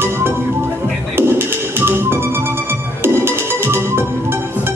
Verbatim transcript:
(no speech)